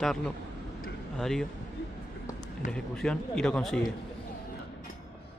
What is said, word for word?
matarlo a Darío en la ejecución y lo consigue.